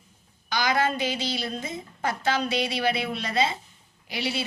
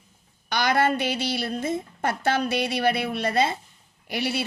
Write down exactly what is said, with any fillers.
ஆறாம் தேதியிலிருந்து பத்தாம் தேதி வரை உள்ளதை எழுதி